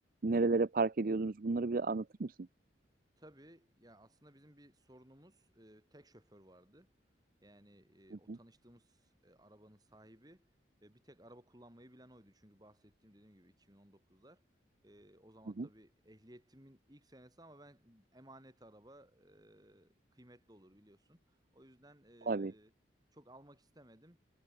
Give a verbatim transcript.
Nerelere park ediyordunuz? Bunları bir anlatır mısın? Tabii, ya, aslında bizim bir sorunumuz, eee, tek şoför vardı. Yani, eee, Hı o hı. tanıştığımız, eee, arabanın sahibi, eee, bir tek araba kullanmayı bilen oydu. Çünkü bahsettiğim, dediğim gibi iki bin on dokuzlar. Eee, o Hı zaman hı. tabii ehliyetimin ilk senesi ama ben emanet araba, eee, kıymetli olur biliyorsun. O yüzden, Tabii. eee, çok almak istemedim.